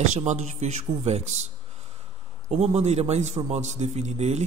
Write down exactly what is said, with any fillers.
é chamado de feixe convexo. Uma maneira mais informal de se definir ele